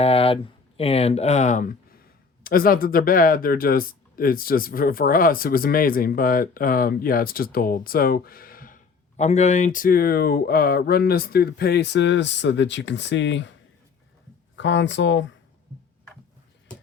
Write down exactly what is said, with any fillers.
bad. And um, it's not that they're bad. They're just, it's just for, for us, it was amazing. But um, yeah, it's just old. So I'm going to uh, run this through the paces so that you can see console.